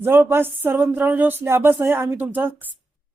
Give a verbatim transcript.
जवळपास सर्व मित्रांनो जो सिलेबस आहे आम्ही तुमचा